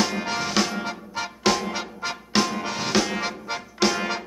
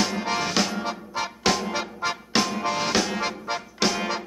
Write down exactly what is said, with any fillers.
(no speech)